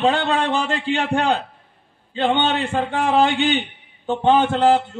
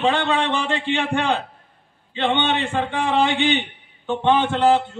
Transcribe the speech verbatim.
बड़े बड़े वादे किए थे कि हमारी सरकार आएगी तो पांच लाख